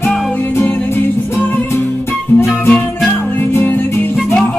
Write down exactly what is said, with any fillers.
(no speech)